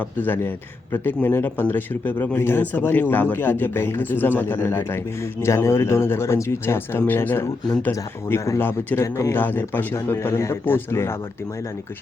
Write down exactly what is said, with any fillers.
प्राप्त झाले आहेत. प्रत्येक महिन्याला पंधराशे रुपयाप्रमाणे लाभार्थ्यांच्या बँक खाते जमा करण्यात येत आहे. जानेवारी दोन हजार पंचवीसचा हप्ता मिळाल्यानंतर एकूण लाभाची रक्कम दहा हजार पाचशे रुपयापर्यंत पोहोचली आहे.